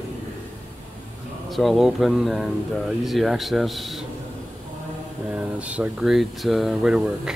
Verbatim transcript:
It's all open and uh, easy access, and it's a great uh, way to work.